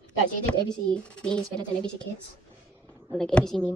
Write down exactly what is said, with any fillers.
Guys, you take A B C Beans better than A B C Kids. I like A B C Meme.